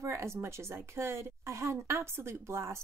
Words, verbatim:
as much as I could. I had an absolute blast